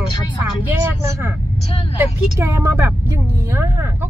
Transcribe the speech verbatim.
สามแยกนะคะแต่พี่แกมาแบบอย่างนี้ค่ะก็